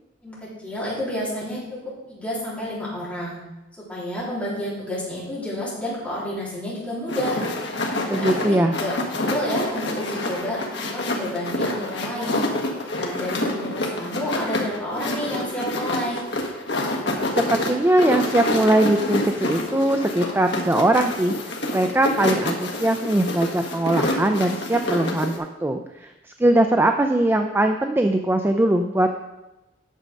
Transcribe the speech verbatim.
Tim kecil itu biasanya cukup tiga sampai lima orang, supaya pembagian tugasnya itu jelas dan koordinasinya juga mudah. Begitu Tapi ya. juga opsional ya untuk uji coba atau membebani anggota lain. Nah, dari komunitas kamu ada berapa orang nih yang siap mulai? Sepertinya yang siap mulai di tim kecil itu sekitar tiga orang sih. Mereka paling antusias nih belajar pengolahan dan siap meluangkan waktu. Skill dasar apa sih yang paling penting dikuasai dulu buat